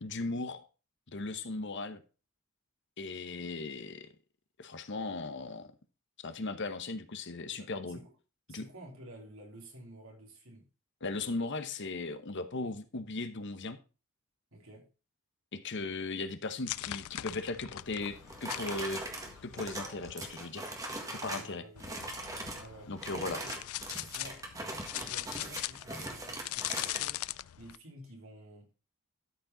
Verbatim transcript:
d'humour, de leçons de morale. Et, et franchement, c'est un film un peu à l'ancienne, du coup, c'est super D'accord. drôle. C'est quoi, c'est Du- quoi un peu la, la leçon de morale de ce film? la leçon de morale, c'est on ne doit pas ou- oublier d'où on vient Ok. et qu'il y a des personnes qui, qui peuvent être là que pour, tes, que, pour, euh, que pour les intérêts, tu vois ce que je veux dire? Que par intérêt. Ouais, ouais. Donc euh, voilà. Moi, moi, je, je vois très bien ce que tu veux dire. C'est plutôt les films qui vont